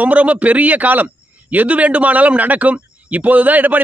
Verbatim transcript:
ரொம்ப ரொம்ப பெரிய காலம். எது வேண்டுமானாலும் நடக்கும். இப்போதுதான் எடப்பாடி